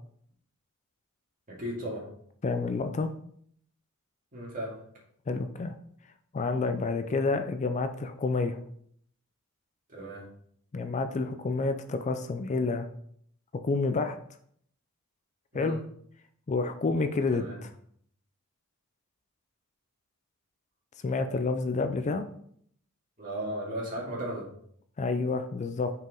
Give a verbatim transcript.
اكيد طبعا. فاهم اللقطة؟ مم، فاهمك. حلو الكلام. وعندك بعد كده الجامعات الحكومية. تمام. الجامعات الحكومية تتقسم إلى حكومي بحت، مم. حلو، وحكومي تمام. كريدت. سمعت اللفظ ده قبل كده؟ اه، اللي هو ساعات معتمدة. أيوه بالظبط.